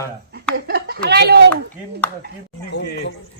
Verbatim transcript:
อะไรลุงกินกินนี่